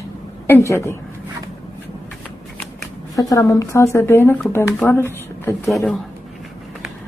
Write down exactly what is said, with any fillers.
الجدي. فترة ممتازة بينك وبين برج الدلو.